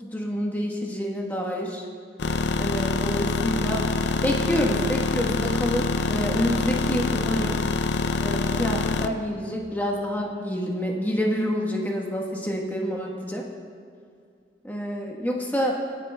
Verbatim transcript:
durumun değişeceğine dair. Ee, dolayısıyla bekliyoruz, bekliyoruz. Bakalım ee, önümüzdeki yıl umarım e, kıyafetler giyilecek, biraz daha giyilme, giyilebilir olacak, en azından seçeneklerim artacak. Ee, yoksa